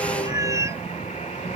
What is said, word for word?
(no speech)